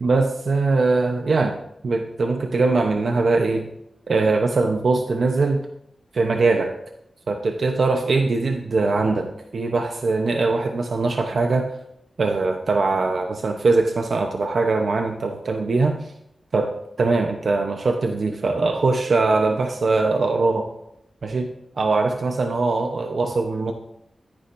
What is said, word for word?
بس آه، يعني بت- ممكن تجمع منها بقى ايه، آه، مثلا بوست نزل في مجالك، فبتبتدي تعرف ايه الجديد عندك في بحث، ن- واحد مثلا نشر حاجة آه، تبع مثلا فيزيكس مثلا، او تبع حاجة معينة انت مهتم بيها، فتمام انت نشرت في دي، فاخش على البحث اقراه، ماشي، او عرفت مثلا ان هو وصل